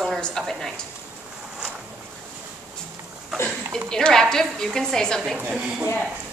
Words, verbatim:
owners up at night. It's interactive, you can say something. Yeah.